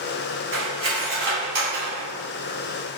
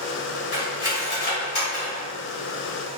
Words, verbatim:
(no speech)